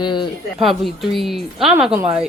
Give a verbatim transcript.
Uh, probably three. I'm not gonna lie.